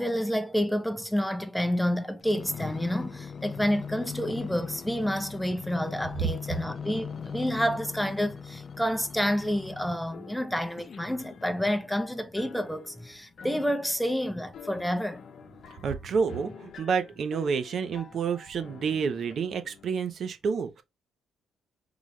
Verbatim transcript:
Feel is like paper books do not depend on the updates then, you know. Like when it comes to ebooks, we must wait for all the updates and all. We we'll have this kind of constantly um, you know, dynamic mindset. But when it comes to the paper books, they work same like forever. Uh, true, but innovation improves the reading experiences too.